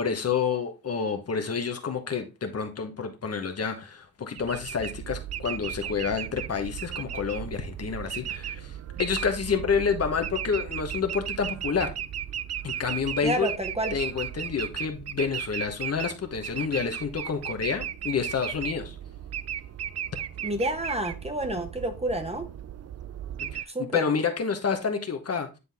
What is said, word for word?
Por eso, o por eso ellos como que de pronto, por ponerlos ya un poquito más estadísticas, cuando se juega entre países como Colombia, Argentina, Brasil, ellos casi siempre les va mal porque no es un deporte tan popular. En cambio en béisbol claro, tengo entendido que Venezuela es una de las potencias mundiales junto con Corea y Estados Unidos. Mirá, qué bueno, qué locura, ¿no? Super. Pero mira que no estabas tan equivocada.